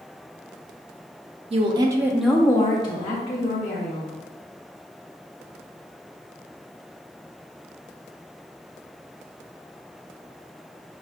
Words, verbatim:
You will enter it no more till after your burial.